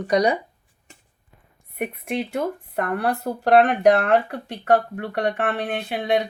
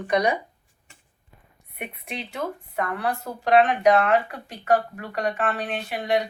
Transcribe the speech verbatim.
Colour sixty two செம்ம சூப்பரான dark peacock blue colour காம்பினேஷனில் இருக்குது.